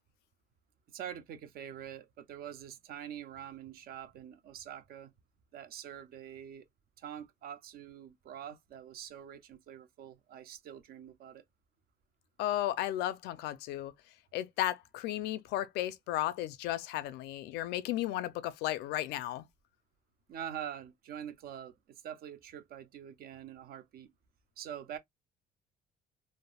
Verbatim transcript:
It's hard to pick a favorite, but there was this tiny ramen shop in Osaka that served a tonkatsu broth that was so rich and flavorful. I still dream about it. Oh, I love tonkatsu. It That creamy pork-based broth is just heavenly. You're making me want to book a flight right now. Aha, join the club. It's definitely a trip I'd do again in a heartbeat. So back